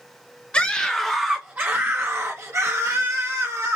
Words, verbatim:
(no speech)